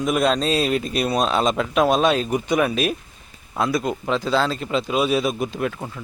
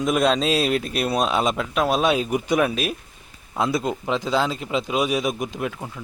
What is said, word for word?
మందులు కానీ వీటికి అలా పెట్టడం వల్ల ఈ గుర్తులండి. అందుకు ప్రతిదానికి ప్రతిరోజు ఏదో గుర్తు పెట్టుకుంటుంటాం.